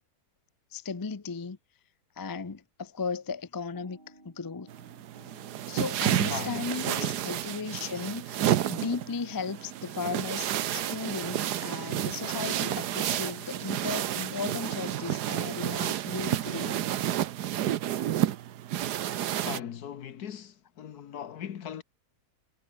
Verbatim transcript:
stability, and of course the economic growth. So, understanding this situation deeply helps the farmers, students, and the society appreciate the impor- importance of this environment more clearly. Fine. So wheat is uh, not wheat culture.